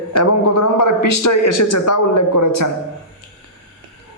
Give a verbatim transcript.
এবং কত নম্বরে পৃষ্ঠায় এসেছে তা উল্লেখ করেছেন।